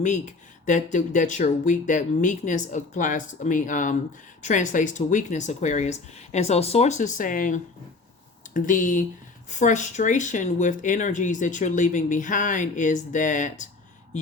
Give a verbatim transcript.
meek, that that you're weak, that meekness applies, I mean, um, translates to weakness, Aquarius. And so Source is saying the frustration with energies that you're leaving behind is that